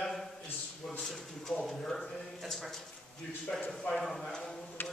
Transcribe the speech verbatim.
That is what's typically called merit pay. That's correct. Do you expect to fight on that one?